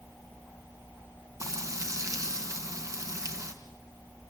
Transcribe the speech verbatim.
(no speech)